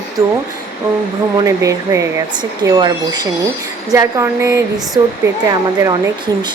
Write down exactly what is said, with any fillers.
তো ভ্রমণে বের হয়ে গেছে, কেউ আর বসেনি, যার কারণে রিসোর্ট পেতে আমাদের অনেক হিমশিম